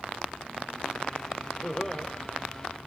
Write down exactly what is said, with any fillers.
(no speech)